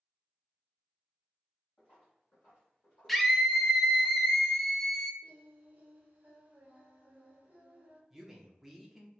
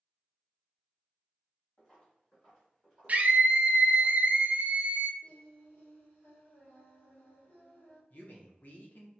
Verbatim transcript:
You mean we can